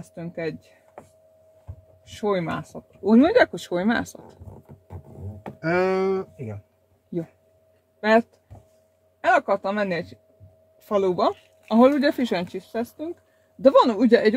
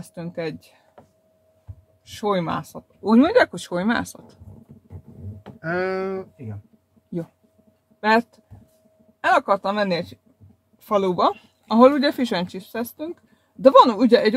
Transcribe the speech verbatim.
Kezdtünk egy solymászat. Úgy mondják, hogy solymászat? Ö, igen. Jó. Mert el akartam menni egy faluba, ahol ugye fish and chips-eztünk, de van ugye egy